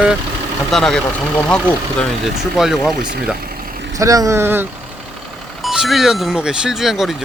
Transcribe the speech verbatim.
간단하게 다 점검하고 그 다음에 이제 출고하려고 하고 있습니다. 차량은 십일 년 등록의 실주행 거리